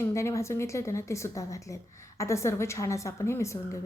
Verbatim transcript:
शेंगदाणे भाजून घेतले होते ना ते सुद्धा घातलेत. आता सर्व छान असं आपण हे मिसळून घेऊया.